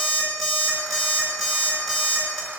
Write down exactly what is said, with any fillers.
(no speech)